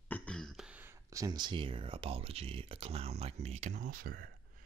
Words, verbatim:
sincere apology a clown like me can offer.